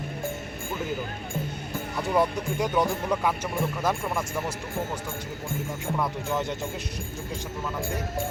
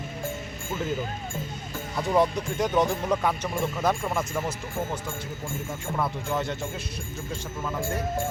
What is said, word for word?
ফুলটা দিয়ে দেবো হাজুর অধ্যক্ষিতে দ্রদমূলক কাঞ্চমূল দক্ষদান ক্রমণাচ্ছিদামস্তু মোমস্তম যুগে পণ্ডিতাংশ প্রণাত জয় জয় যজ্ঞের যজ্ঞের সাথে মানাতে